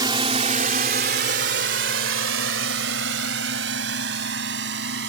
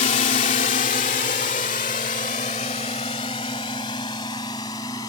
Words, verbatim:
(no speech)